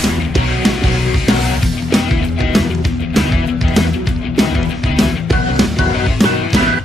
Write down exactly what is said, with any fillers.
(no speech)